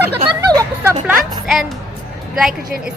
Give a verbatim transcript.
Nagtanaw ako sa plants and glycogen is